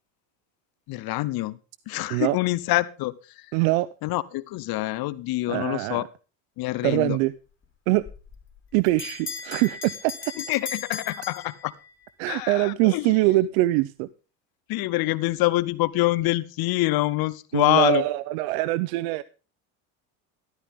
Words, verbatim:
Il ragno? Un No, insetto? no, Eh no, che cos'è? Oddio, non lo eh, so. Mi arrendo. t'arrendi? I pesci. Era più stupido del previsto. Sì, perché pensavo tipo più a un delfino, a uno No, squalo. no, no, era Genè.